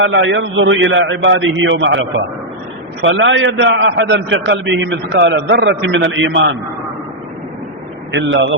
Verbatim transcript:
لا ينظر إلى عباده يوم عرفة فلا يدع أحدا في قلبه مثقال ذرة من الإيمان إلا غفر